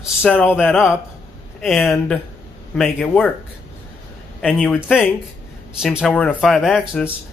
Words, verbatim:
set all that up and make it work. And you would think, seems how we're in a five axis,